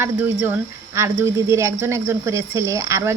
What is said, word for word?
আর দুইজন আর দুই দিদির একজন একজন করে ছেলে, আরও